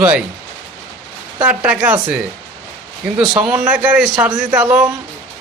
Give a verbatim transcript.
ভাই তার টাকা আছে, কিন্তু সমন্বয়কারী সারজিদ আলম